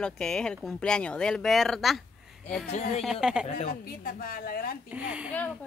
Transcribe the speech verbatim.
Lo que es el cumpleaños del verdad. El suyo. Para la gran piñata.